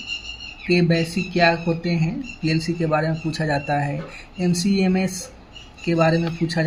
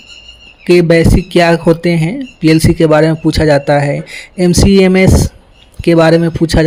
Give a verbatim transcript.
के बेसिक क्या होते हैं, पीएलसी के बारे में पूछा जाता है, एमसीएमएस के बारे में पूछा